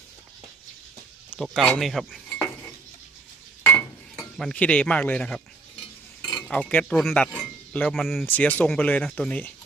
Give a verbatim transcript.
ตัวเก่านี่ครับมันขี้เหร่มากเลยนะครับเอาแก๊สรนดัดแล้วมันเสียทรงไปเลยนะตัวนี้